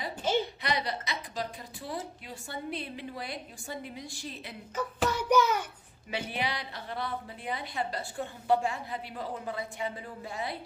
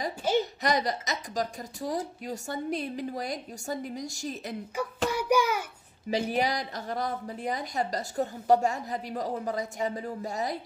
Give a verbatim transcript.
ايه هذا اكبر كرتون يوصلني من وين؟ يوصلني من شي ان قفازات مليان اغراض مليان. حابه اشكرهم طبعا، هذه مو اول مره يتعاملون معي.